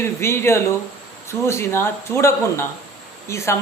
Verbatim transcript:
వీడియోలు చూసినా చూడకున్నా ఈ